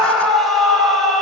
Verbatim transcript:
(no speech)